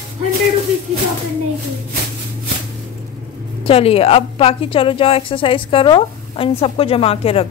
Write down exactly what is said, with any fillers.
Hundred rupees की chocolate नहीं थी। चलिए अब बाकी चलो जाओ एक्सरसाइज करो और इन सबको जमा के रख